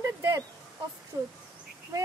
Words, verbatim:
the depth of truth.